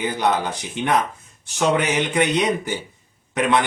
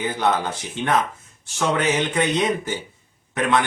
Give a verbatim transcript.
es la, la Shejina, sobre el creyente, permanece